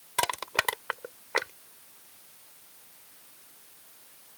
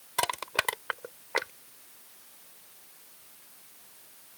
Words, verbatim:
(no speech)